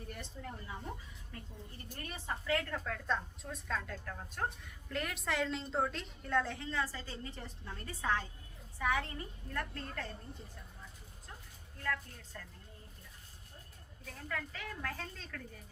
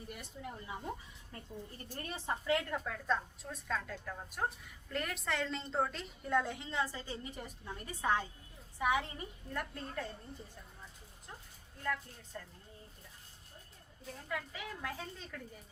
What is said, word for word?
చేస్తూనే ఉన్నాము. మీకు ఇది వీడియో సపరేట్గా పెడతాను, చూసి కాంటాక్ట్ అవ్వచ్చు. ప్లేట్స్ ఐరనింగ్ తోటి ఇలా లెహెంగాస్ అయితే ఎన్ని చేస్తున్నాం. ఇది శారీ, శారీని ఇలా ప్లీట్ ఐరనింగ్ చేసాము అన్నమాట. చూడొచ్చు ఇలా ప్లేట్స్ ఐరనింగ్ నీట్గా. ఇదేంటంటే మెహందీ ఇక్కడ